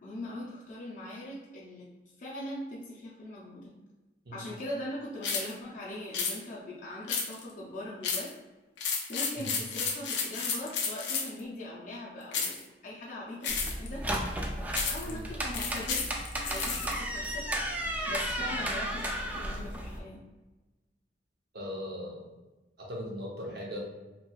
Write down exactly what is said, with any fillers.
مهم أوي تختار المعارك اللي فعلًا تبذل فيها كل مجهودك، عشان اهم. كده ده اللي كنت باكلمك عليه، إن أنت بيبقى عندك طاقة جبارة جواك ممكن تصرفها في اتجاه غلط سواء social media أو لعب أو أي حاجة عبيطة مفيدة، أو إنك تبقى مبتذل أو تستكشف نفسك، بس فعلًا ركز على الحاجات اللي في الحياة. آآ أعتقد إن أكتر حاجة